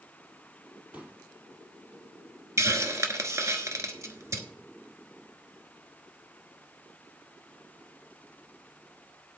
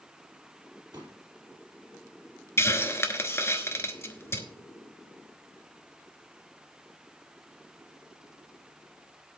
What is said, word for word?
(no speech)